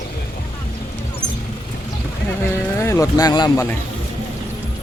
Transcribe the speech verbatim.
รถนั่งล่ำบ่เนี่ย